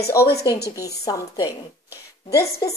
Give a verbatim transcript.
There's always going to be something. This